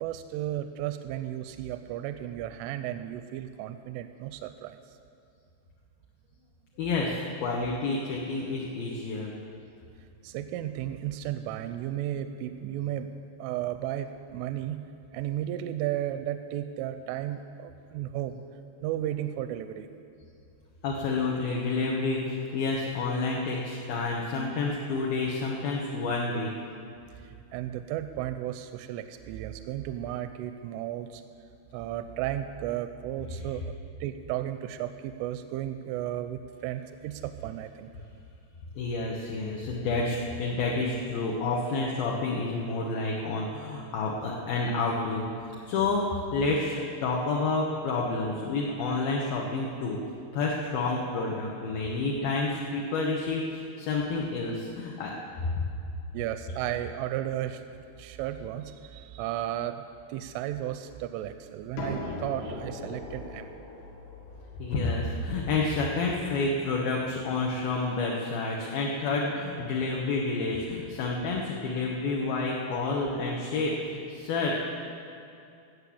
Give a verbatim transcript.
First, uh, trust when you see a product in your hand and you feel confident, no surprise. Yes, quality checking is easier. Second thing, instant buying. You may pe- you may uh, buy money and immediately the, that take the time uh, home. No waiting for delivery. Absolutely. Delivery, yes, online takes time, sometimes two days, sometimes one week. And the third point was social experience. Going to market, malls, uh, trying uh, clothes, uh, take, talking to shopkeepers, going uh, with friends. It's a fun, I think. Yes, yes, that's that is true. Offline shopping is more like on out, uh, an outdoor. So let's talk about problems with online shopping too. First, wrong product. Many times people receive something else. Uh, Yes, I ordered a sh- shirt once. Uh, the size was double X L. When I thought I selected M. Yes, and second, fake products on some websites, and third, delivery delays. Sometimes delivery boy call and say, "Sir,